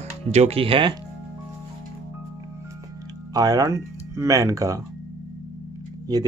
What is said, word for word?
जो कि है आयरन मैन का। ये